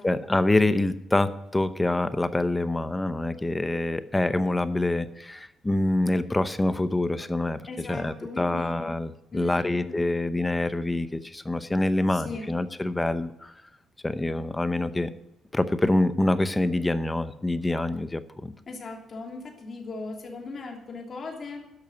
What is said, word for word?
ceh, avere il tatto che ha la pelle umana non è che è emulabile, mhmm, nel prossimo futuro secondo me, perché c'è Esatto, quindi tutta l la mh-mh. rete di nervi che ci sono sia nelle mani fino Sì. al cervello. ceh io almeno che proprio per un una questione di diagno di diagnosi appunto. Esatto, infatti dico, secondo me alcune cose